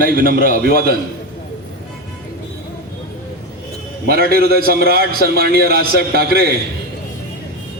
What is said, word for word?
विनम्र अभिवादन. मराठी हृदय सम्राट सन्माननीय राजसाहेब ठाकरे